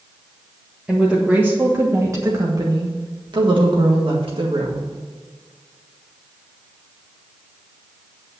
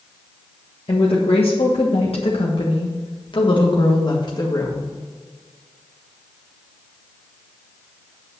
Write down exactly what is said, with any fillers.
And with a graceful good night to the company, the little girl left the room.